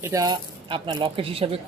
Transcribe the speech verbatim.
এটা আপনার লকেট হিসাবে